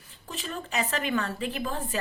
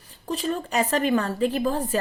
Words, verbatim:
कुछ लोग ऐसा भी मानते हैं कि बहुत